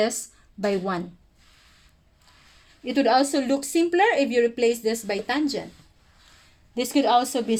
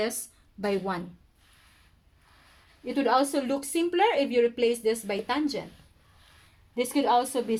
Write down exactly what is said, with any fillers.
this by one. It would also look simpler if you replace this by tangent. This could also be